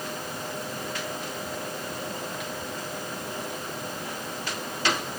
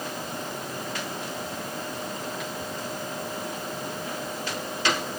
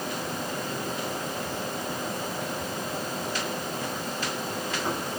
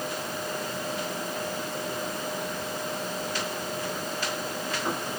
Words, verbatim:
(no speech)